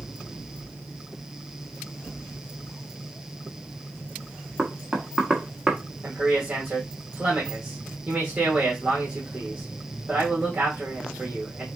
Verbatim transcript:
And Piraeus answered, Telemachus, you may stay away as long as you please, but I will look after him for you, and